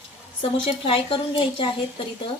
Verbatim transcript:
समोसे फ्राय करून घ्यायचे आहेत. तर इथं